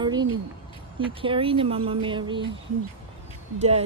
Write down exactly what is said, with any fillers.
Already he carried Mama Mary dead.